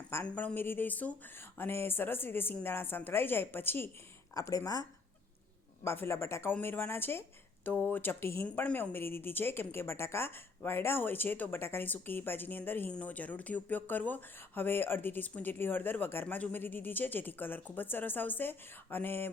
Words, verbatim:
પાન પણ ઉમેરી દઈશું અને સરસ રીતે સિંગદાણા સંતળાઈ જાય પછી આપણે એમાં બાફેલા બટાકા ઉમેરવાના છે. તો ચપટી હિંગ પણ મેં ઉમેરી દીધી છે, કેમ કે બટાકા વાયડા હોય છે તો બટાકાની સૂકી ભાજીની અંદર હિંગનો જરૂરથી ઉપયોગ કરવો. હવે અડધી ટીસ્પૂન જેટલી હળદર વઘારમાં જ ઉમેરી દીધી છે, જેથી કલર ખૂબ જ સરસ આવશે અને